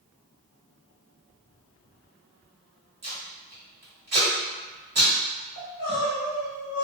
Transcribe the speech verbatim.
(no speech)